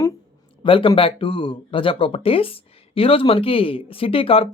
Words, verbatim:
Welcome back to Raza properties. ఈరోజు మనకి city Corp